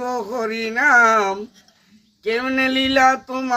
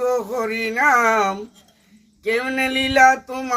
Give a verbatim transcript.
হরিনাম কেমনে লীলা তোমার